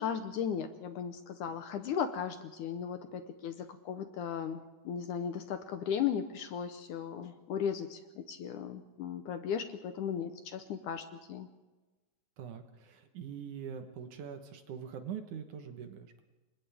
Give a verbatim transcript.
Каждый день нет, я бы не сказала. Ходила каждый день, но вот опять-таки из-за какого-то, не знаю, недостатка времени пришлось, э, урезать эти, м, пробежки, поэтому нет, сейчас не каждый день. Так. И получается, что в выходной ты тоже бегаешь?